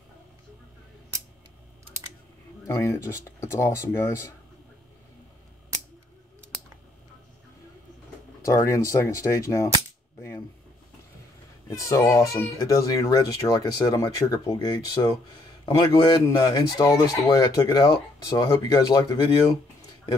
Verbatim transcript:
I mean, it just, it's awesome, guys. It's already in the second stage now. Bam. It's so awesome. It doesn't even register, like I said, on my trigger pull gauge. So I'm going to go ahead and uh, install this the way I took it out. So I hope you guys liked the video.